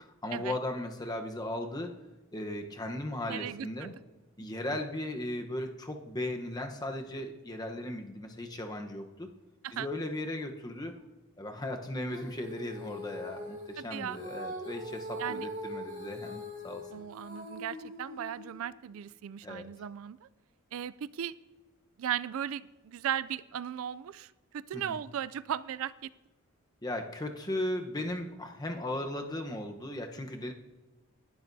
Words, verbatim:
Ama bu Evet. adam mesela bizi aldı, eee, kendi Nereye götürdü? mahallesinde yerel bir, eee, böyle çok beğenilen, sadece yerellerin bildiği, mesela hiç yabancı yoktu. Hı Bizi hı. öyle bir yere götürdü. Ya, ben hayatımda yemediğim şeyleri yedim orada ya. Hadi Muhteşemdi. ya. Evet ve hiç hesap da Yani ödettirmedi bize yani. Sağ olsun. O, anladım. Gerçekten bayağı cömert de birisiymiş aynı Evet. zamanda. Eee, peki, yani, böyle güzel bir anın olmuş. Hı Kötü ne hı. oldu acaba merak ettim. Ya, kötü benim hem ağırladığım oldu. Ya, çünkü de